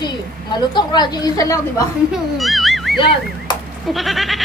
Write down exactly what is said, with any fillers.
Malutong radyo isa lang, di ba? Yan.